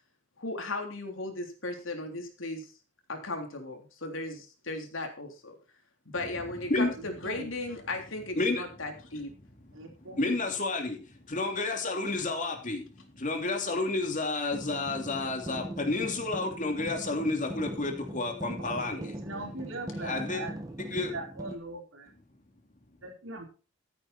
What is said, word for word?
who, how do you hold this person or this place accountable? So there's there's that also. But yeah, when it comes to braiding, I think it's Min, not that deep. Mimi na swali, tunaongelea saluni za wapi? Tunaongelea saluni za za za za Peninsula au tunaongelea saluni za kule kwetu kwa kwa Mpalange? I think